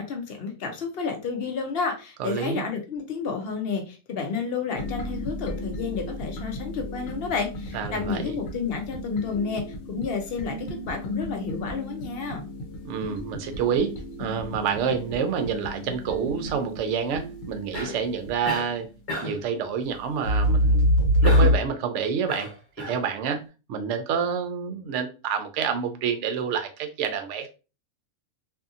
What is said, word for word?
trong cảm cảm xúc với lại tư duy luôn đó. Có Để thấy lý. rõ được cái tiến bộ hơn nè, thì bạn nên lưu lại tranh theo thứ tự thời gian để có thể so sánh trực quan luôn đó bạn. Ra là Đặt những cái vậy. mục tiêu nhỏ cho từng tuần nè, cũng như là xem lại cái kết quả cũng rất là hiệu quả luôn đó nha. Ừm, mình sẽ chú ý. Ờ, mà bạn ơi, nếu mà nhìn lại tranh cũ sau một thời gian á, mình nghĩ sẽ nhận ra nhiều thay đổi nhỏ mà mình lúc mới vẽ mình không để ý á bạn. Thì theo bạn á, mình nên có nên tạo một cái album riêng để lưu lại các giai đoạn vẽ